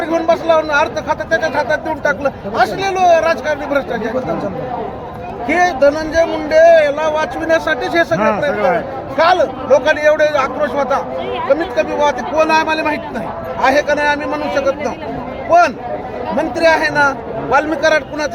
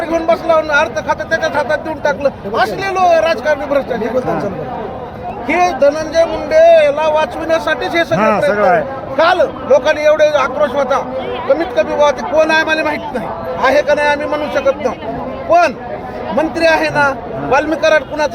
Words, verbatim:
घेऊन बसला अर्थ खातं त्याच्या हातात देऊन टाकलं असलेलो राजकारणी भ्रष्टाचार. हे धनंजय मुंडे याला वाचविण्यासाठीच हे सगळे प्रयत्न आहे. काल लोकांनी एवढे आक्रोश होता, कमीत कमी बाबा ते कोण आहे मला माहित नाही, आहे का नाही आम्ही म्हणू शकत नाही, पण मंत्री आहे ना वाल्मी कराड कुणाचा